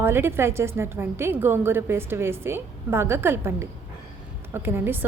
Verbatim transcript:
Already fry చేసినటువంటి గోంగూర paste వేసి బాగా కలపండి. ఓకేనండి. సో